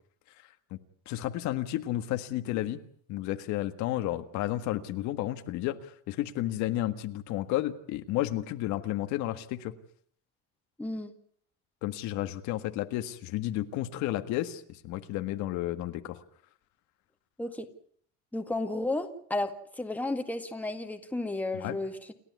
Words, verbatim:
Donc, ce sera plus un outil pour nous faciliter la vie, nous accélérer le temps. Genre, par exemple, faire le petit bouton, par contre, je peux lui dire, est-ce que tu peux me designer un petit bouton en code? Et moi, je m'occupe de l'implémenter dans l'architecture. Hmm. Comme si je rajoutais en fait la pièce. Je lui dis de construire la pièce et c'est moi qui la mets dans le, dans le décor. Ok. Donc en gros, alors c'est vraiment des questions naïves et tout, mais euh, Ouais. je, je te